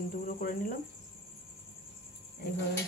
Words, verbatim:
টুকরো করে নিলাম। এইভাবে